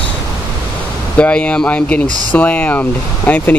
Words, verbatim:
There I am. I am getting slammed. I am finna